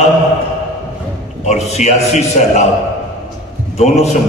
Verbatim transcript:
और सियासी सैलाब दोनों से